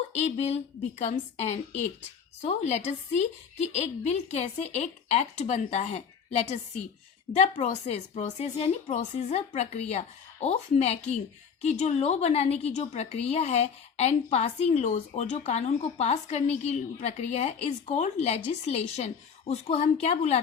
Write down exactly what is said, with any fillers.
A bill becomes an act. So let us see कि एक bill कैसे एक act बनता है. Let us see the process. Process यानी procedure, प्रक्रिया of making, कि जो लॉ बनाने की जो प्रक्रिया है and passing laws, और जो कानून को पास करने की प्रक्रिया है is called legislation. उसको हम क्या बुलाते